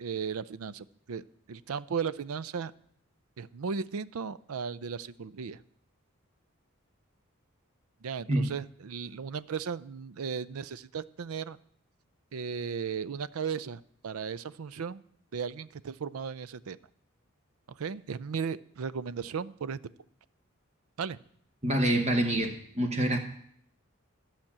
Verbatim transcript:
eh, la finanza, porque el campo de la finanza es muy distinto al de la psicología. Ya, entonces, el- una empresa eh, necesita tener eh, una cabeza para esa función de alguien que esté formado en ese tema. ¿Ok? Es mi recomendación por este punto. ¿Vale? Vale, vale, Miguel. Muchas gracias.